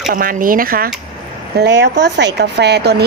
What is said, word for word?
ประมาณนี้นะคะแล้วก็ใส่กาแฟตัวนี้